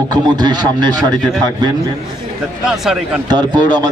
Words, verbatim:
মুখ্যমন্ত্রীর সামনের সারিতে থাকবেন। তারপর আমাদের